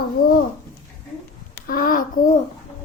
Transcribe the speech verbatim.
ఆవు ఆకు